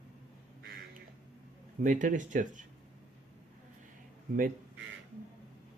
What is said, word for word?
Methodist Church. Met-